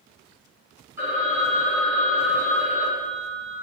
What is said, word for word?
(no speech)